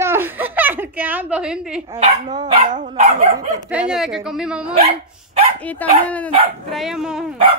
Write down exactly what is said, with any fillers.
Quedando, Cindy. Ah, no, no, una viejita. Seña de que comimos muy. Y también traíamos